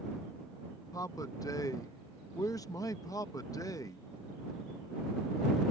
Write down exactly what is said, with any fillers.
Papa Day, where's my Papa Day?